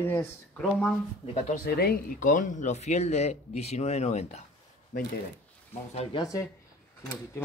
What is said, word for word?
Es Crossman de catorce grain y con los fiel de diecinueve noventa, veinte grain. Vamos a ver qué hace.